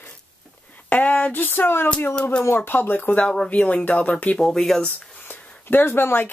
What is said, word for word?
And just so it'll be a little bit more public without revealing to other people, because there's been, like,